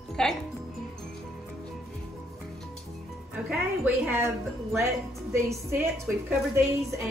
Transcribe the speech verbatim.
Okay. Okay, we have let these sit. We've covered these and